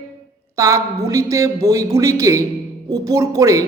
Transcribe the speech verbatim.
তাকগুলিতে বইগুলিকে উপর করে